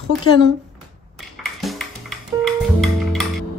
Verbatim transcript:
Trop canon.